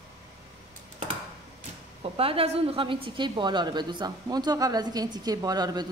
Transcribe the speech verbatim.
خب بعد از اون میخوام این تیکه بالا رو بدوزم. منتها قبل از اینکه این تیکه بالا رو بدوزم